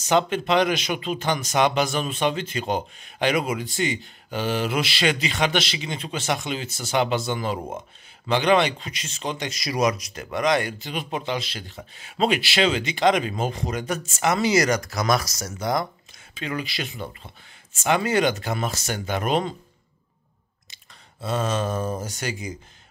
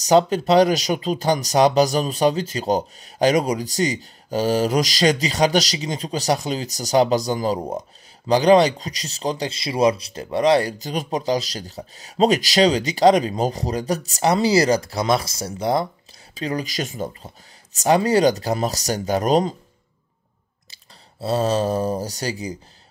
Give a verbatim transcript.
საფირფაერეშოთუთან სააბაზანოსავით იყო, აი როგორ იცი, რო შედიხარ და შიგნით უკვე სახლივით სააბაზანო როა. მაგრამ აი ქუჩის კონტექსტში რო არ ჯდება რა, ერთ პორტალში შედიხარ. მოგეთ შევედი, კარები მომხურე და წამიერად გამახსენდა, პირველ რიგში ეს უნდა ვთქვა. წამიერად გამახსენდა, რომ აა ესე იგი